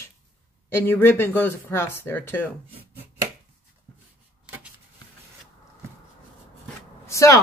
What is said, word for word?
And your ribbon goes across there too. So